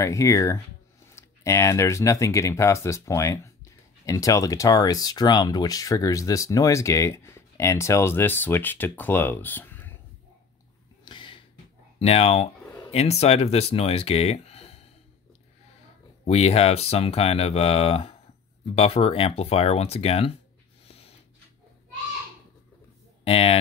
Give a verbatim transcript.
right here, and there's nothing getting past this point until the guitar is strummed, which triggers this noise gate and tells this switch to close. Now, inside of this noise gate, we have some kind of a buffer amplifier once again. And